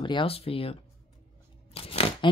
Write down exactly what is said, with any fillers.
somebody else for you. And